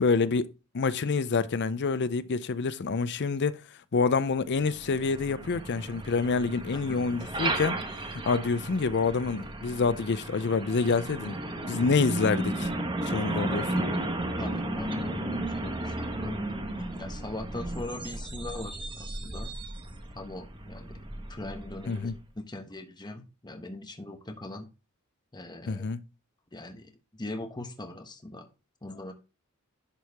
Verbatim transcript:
Böyle bir maçını izlerken önce öyle deyip geçebilirsin. Ama şimdi bu adam bunu en üst seviyede yapıyorken, şimdi Premier Lig'in en iyi oyuncusuyken, aa diyorsun ki bu adamın bizzatı geçti. Acaba bize gelseydi biz ne izlerdik? Şeyinde oluyorsun. Aynen, aynen öyle hocam. Ya sabahtan sonra bir isim daha var aslında. Tam o yani prime Hı hı. dönemindeyken diyebileceğim. Yani benim içimde ukde kalan Hı eee, hı. yani Diego Costa var aslında. Ondan